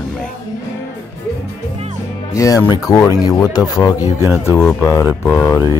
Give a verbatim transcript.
Yeah, I'm recording you. What the fuck are you gonna do about it, buddy?